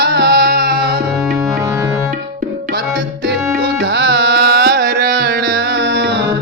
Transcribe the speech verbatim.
पतते